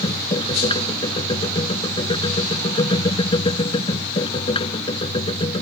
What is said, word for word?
(no speech)